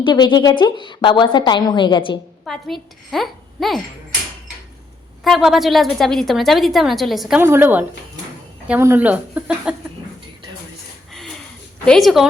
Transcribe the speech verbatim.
তিনটে বেজে গেছে, বাবু আসার টাইমও হয়ে গেছে। পাঁচ মিনিট হ্যাঁ না থাক, বাবা চলে আসবে, চাবি দিতাম না চাবি দিতাম না চলে এসো। কেমন হলো বল, কেমন হলো? পেয়েছো? কেমন